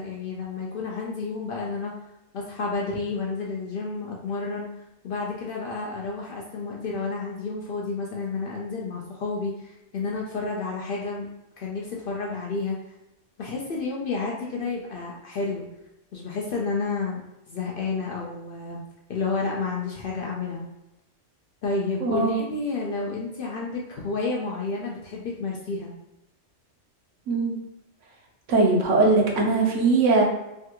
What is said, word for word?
يعني لمّا يكون عندي يوم بقى إن أنا أصحى بدري وأنزل الgym أتمرّن، وبعد كده بقى أروّح أقسّم وقتي لو أنا عندي يوم فاضي مثلًا إن أنا أنزل مع صحابي، إن أنا أتفرّج على حاجة كان نِفْسي أتفرّج عليها، باحس اليوم بيعدّي كده يبقى حلو، مش باحس إن أنا زهقانة أو اللي هو لأ ما عنديش حاجة أعملها. طيب قولي آه. لي لو أنتِ عندِك هواية معيّنة بتحبي تمارسيها؟ إمم. طيب هاقول لِك أنا في